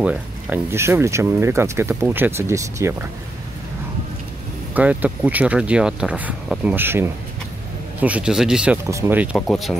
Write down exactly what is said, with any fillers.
Они дешевле, чем американские. Это получается десять евро. Какая-то куча радиаторов от машин. Слушайте, за десятку, смотрите, покоцаны.